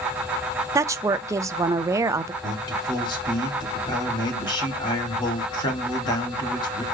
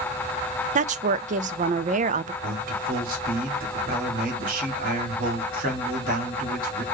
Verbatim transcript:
Such work gives one a rare opportunity. At full speed, the prow made the sheet iron hull tremble down to its